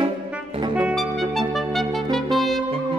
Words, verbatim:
(no speech)